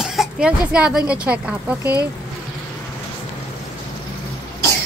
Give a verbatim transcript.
Fiam, she's having a checkup, okay?